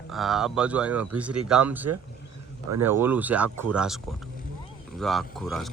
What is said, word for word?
આ બાજુ અહીંયા ભીસરી ગામ છે અને ઓલું છે આખું રાજકોટ. જો આખું રાજકોટ